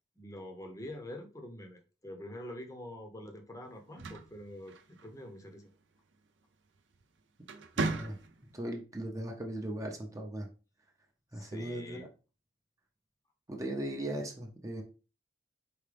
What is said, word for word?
Lo volví a ver por un meme, pero primero lo vi como por la temporada normal, pues, pero después me dio mucha risa. Todos los demás capítulos igual son todos buenos. La segunda Sí. temporada. Puta, yo te diría eso. eh,